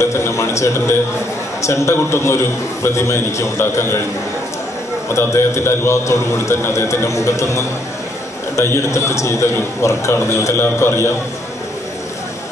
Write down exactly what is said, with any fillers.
തന്നെ മണിച്ചേട്ടൻ്റെ ചെണ്ട കൊട്ടുന്നൊരു പ്രതിമ എനിക്ക് ഉണ്ടാക്കാൻ കഴിഞ്ഞു. അത് അദ്ദേഹത്തിൻ്റെ അനുഭവത്തോടു കൂടി തന്നെ അദ്ദേഹത്തിൻ്റെ മുഖത്തുനിന്ന് ഡൈ എടുത്തിട്ട് ചെയ്തൊരു വർക്കാണ്. നിങ്ങൾക്ക് എല്ലാവർക്കും അറിയാം.